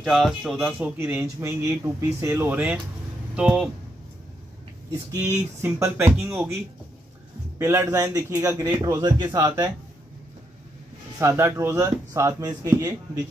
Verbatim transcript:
पचास चौदह सौ की रेंज में ये टू पीस सेल हो रहे हैं। तो इसकी सिंपल पैकिंग होगी। पहला डिजाइन देखिएगा, ग्रे ट्राउजर के साथ है, सादा ट्राउजर, साथ में इसके ये